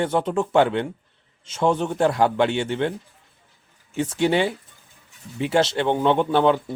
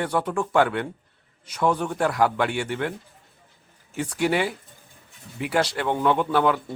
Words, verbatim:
যতটুকু পারবেন সহযোগিতার হাত বাড়িয়ে দিবেন। স্ক্রিনে বিকাশ এবং নগদ নাম্বার